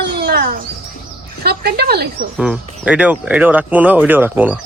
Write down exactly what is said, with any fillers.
আল্লাহ সব কাটটা ফলাইছো হুম এটাও এটাও রাখবো না ওইটাও রাখবো না